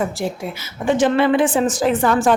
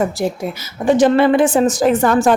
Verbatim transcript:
subject है, मतलब जब मैं मेरे सेमेस्टर एग्ज़ाम्स